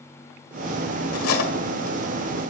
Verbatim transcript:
(no speech)